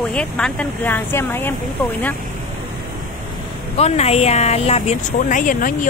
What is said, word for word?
Hết bán tân cửa hàng xe máy em cũng tội nữa. Con này à, là biển số nãy giờ nói nhiều